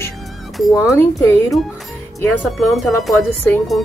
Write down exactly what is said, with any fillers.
o ano inteiro. E essa planta ela pode ser